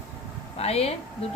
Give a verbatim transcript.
পায়ে দুটো